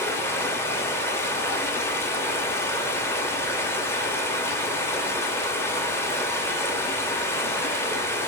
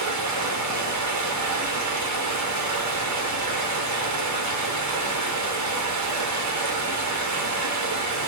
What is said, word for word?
(no speech)